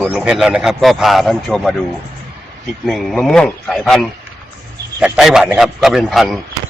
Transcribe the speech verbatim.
ส่วนลุงเพชรเรานะครับก็พาท่านผู้ชมมาดูอีกหนึ่งมะม่วงสายพันธุ์จากไต้หวันนะครับก็เป็นพันธุ์